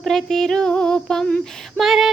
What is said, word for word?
ప్రతిరూపం మర